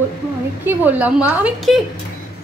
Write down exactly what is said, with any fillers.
আমি কি বললাম মা, আমি কি